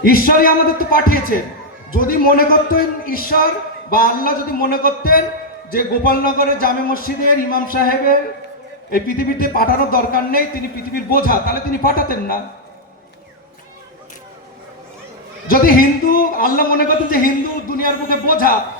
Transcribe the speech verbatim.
ঈশ্বরই আমাদের তো পাঠিয়েছেন। যদি মনে করতেন ঈশ্বর বা আল্লাহ যদি মনে করতেন যে গোপালনগরের জামে মসজিদের ইমাম সাহেবের এই পৃথিবীতে পাঠানোর দরকার নেই, তিনি পৃথিবীর বোঝা, তাহলে তিনি পাঠাতেন না। যদি হিন্দু আল্লাহ মনে করতেন যে হিন্দু দুনিয়ার বুকে বোঝা,